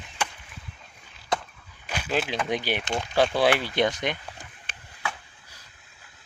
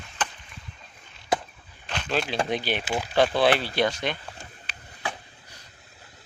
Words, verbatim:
એટલી જગ્યાએ પોપટા તો આવી ગયા છે.